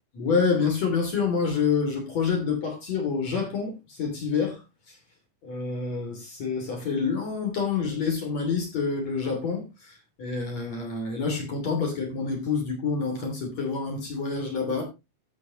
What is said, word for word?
Ouais, bien sûr, bien sûr. Moi, je, je projette de partir au Japon cet hiver. Euh, c'est, ça fait longtemps que je l'ai sur ma liste, euh, le Japon. Et, euh, et là, je suis content parce qu'avec mon épouse, du coup, on est en train de se prévoir un petit voyage là-bas.